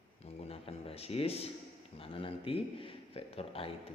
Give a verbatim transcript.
menggunakan basis, dimana nanti vektor A itu